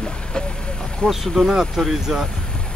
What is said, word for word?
A ko su donatori za